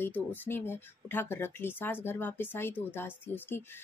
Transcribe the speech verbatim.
गई तो उसने वह उठाकर रख ली। सास घर वापस आई तो उदास थी। उसकी